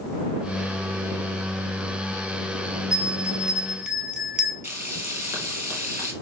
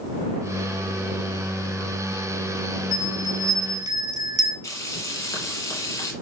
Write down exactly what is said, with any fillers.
(no speech)